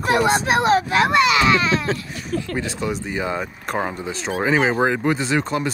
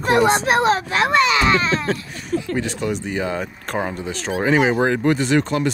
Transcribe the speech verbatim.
close. We just closed the uh, car onto the stroller. Anyway, we're at Booth the Zoo, Columbus.